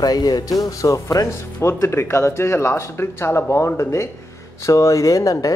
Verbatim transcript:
Fry చేయొచ్చు. So friends fourth trick, అది వచ్చేసి లాస్ట్ ట్రిక్ చాలా బాగుంటుంది. సో ఇదేంటంటే